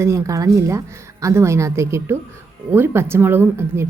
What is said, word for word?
അത് ഞാൻ കളഞ്ഞില്ല, അതും അതിനകത്തേക്ക് ഇട്ടു. ഒരു പച്ചമുളകും അരിഞ്ഞിട്ട്